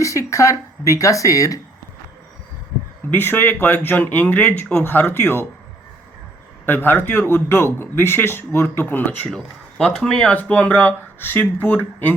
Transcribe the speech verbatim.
শিক্ষার বিকাশের বিষয়ে কয়েকজন ইংরেজ ও ভারতীয় ভারতীয়র উদ্যোগ বিশেষ গুরুত্বপূর্ণ ছিল। প্রথমেই আসবো আমরা শিবপুর